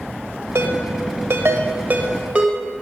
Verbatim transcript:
(no speech)